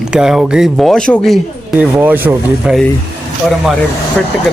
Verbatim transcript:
क्या हो गई? वॉश होगी, ये वॉश होगी भाई। और हमारे फिट